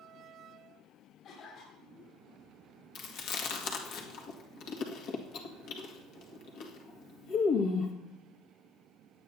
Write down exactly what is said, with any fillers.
Hmm.